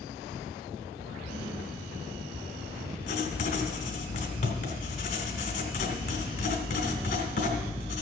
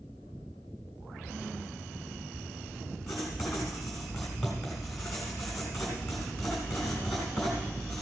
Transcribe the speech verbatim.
(no speech)